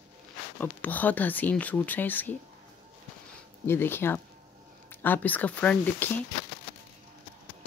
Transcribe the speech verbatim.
और बहुत हसीन सूट्स हैं इसके। ये देखें आप आप इसका फ्रंट देखें,